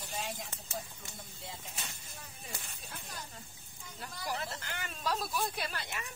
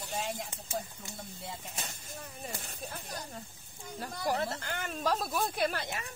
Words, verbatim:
Banyak pokok belum nembak kayak. Nah, si apa? Nah, kok ada am, bang bagus kayak macam.